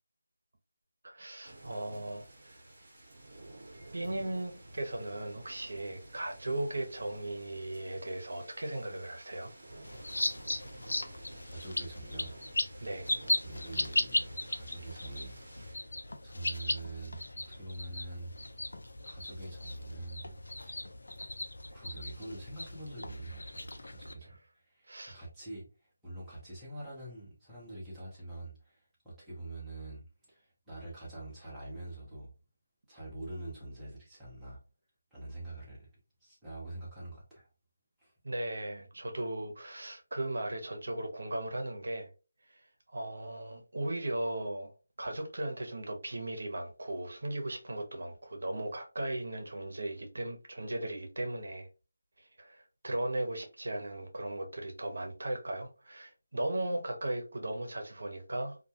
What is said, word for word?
어, B님께서는 혹시 가족의 정의에 대해서 어떻게 생각을 하세요? 가족의 정의요? 네. 음, 가족의 정의. 저는 어떻게 보면은 가족의 정의는 그러게요. 이거는 생각해본 적이 없는 것 같아요. 가족의 정의. 같이 물론 같이 생활하는 사람들이기도 하지만 어떻게 보면은 나를 가장 잘 알면서도 잘 모르는 존재들이지 않나 라는 생각을 하고 생각하는 것 같아요. 네, 저도 그 말에 전적으로 공감을 하는 게, 어, 오히려 가족들한테 좀 더 비밀이 많고 숨기고 싶은 것도 많고 너무 가까이 있는 존재이기 때문, 존재들이기 때문에 드러내고 싶지 않은 그런 것들이 더 많달까요? 너무 가까이 있고 너무 자주 보니까